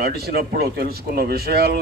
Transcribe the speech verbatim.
నడిచినప్పుడు తెలుసుకున్న విషయాలు